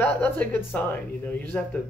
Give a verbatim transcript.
that, that's a good sign. You know, you just have to